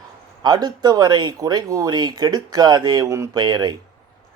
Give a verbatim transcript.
அடுத்தவரை குறை கூறி கெடுக்காதே உன் பெயரை.